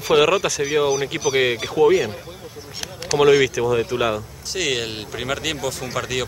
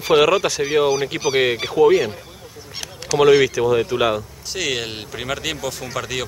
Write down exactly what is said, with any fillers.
Fue derrota, se vio un equipo que, que jugó bien. ¿Cómo lo viviste vos de tu lado? Sí, el primer tiempo fue un partido